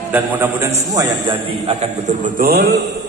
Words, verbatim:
Dan mudah-mudahan semua yang jadi akan betul-betul